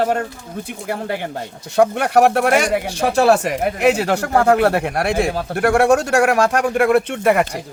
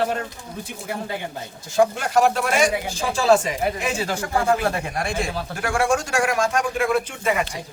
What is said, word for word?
খাবারের রুচি কেমন দেখেন ভাই। আচ্ছা সবগুলা খাবার দাবারে সচল আছে। এই যে দর্শক মাথাগুলো দেখেন, আর এই যে দুটো করে গরু, দুটো করে মাথা এবং দুটো করে চুট দেখাচ্ছে।